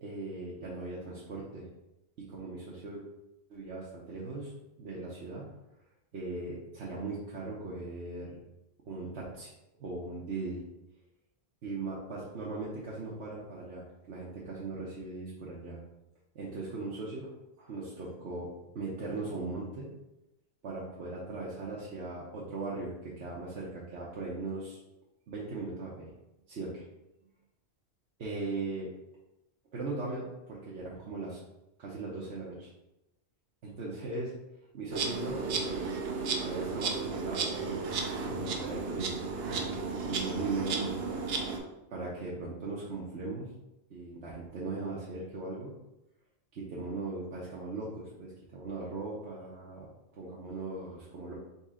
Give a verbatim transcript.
eh, ya no había transporte y como mi socio vivía bastante lejos de la ciudad, eh, salía muy caro coger un taxi o un Didi. Y ma- pas- normalmente casi no paran para allá, la gente casi no recibe Didis por allá. Entonces con un socio nos tocó meternos a un monte para poder atravesar hacia otro barrio que quedaba más cerca, quedaba por ahí unos veinte minutos a pie. Sí, ok. Eh, pero no también porque ya eran como las casi las doce de la noche. Entonces, mi socio y yo estábamos en la para que de pronto nos camuflemos y la gente no nos acerque o algo, quitémonos, parezcamos locos, pues quitémonos la ropa, pongámonos como lo-